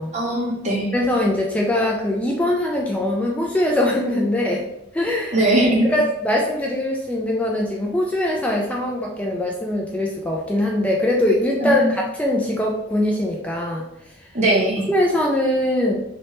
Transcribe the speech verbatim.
어, 네. 그래서 이제 제가 그 입원하는 경험은 호주에서 했는데, 네. 제가 말씀드릴 수 있는 거는 지금 호주에서의 상황밖에는 말씀을 드릴 수가 없긴 한데, 그래도 일단 음, 같은 직업군이시니까, 네. 호주에서는